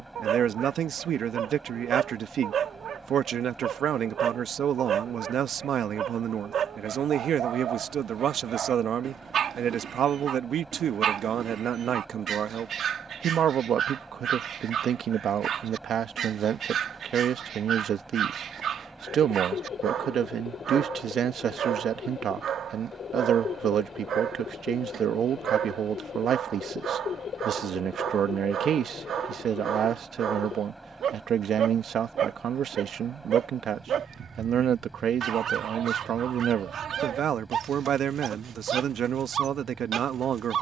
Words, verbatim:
and there is nothing sweeter than victory after defeat. Fortune, after frowning upon her so long, was now smiling upon the North. It is only here that we have withstood the rush of the Southern army, and it is probable that we too would have gone had not night come to our help. He marveled what people could have been thinking about in the past to invent such precarious tenures as these. Still more, what could have induced his ancestors at Hintock and other village people to exchange their old copyholds for life leases. This is an extraordinary case, he said at last to Winterbourne, after examining South by conversation, look and touch, and learned that the craze about their arm was stronger than ever. The valor performed by their men, the Southern generals saw that they could not longer